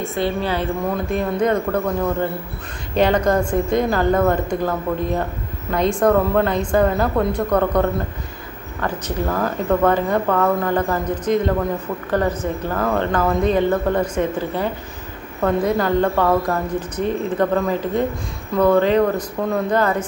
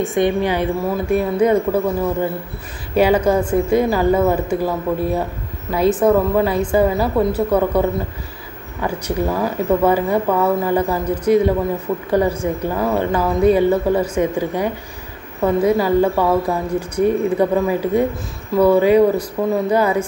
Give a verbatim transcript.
சேமியா இது மூணுத்தையும் வந்து அது கூட கொஞ்சம் ஒரு ஏலக்காய் சேர்த்து நல்லா வறுத்துக்கலாம் பொடியாக. நைஸாக ரொம்ப நைஸாக வேணால் கொஞ்சம் குறை குறைன்னு அரைச்சிக்கலாம். இப்போ பாருங்கள் பாவு நல்லா காஞ்சிருச்சு. இதில் கொஞ்சம் ஃபுட் கலர் சேர்க்கலாம். நான் வந்து எல்லோ கலர் சேர்த்துருக்கேன். வந்து நல்லா பாவு காஞ்சிருச்சு. இதுக்கப்புறமேட்டுக்கு ஒரே ஒரு ஸ்பூன் வந்து அரிசி